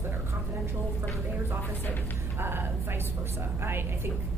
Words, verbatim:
that are confidential from the mayor's office and uh, vice versa. I, I think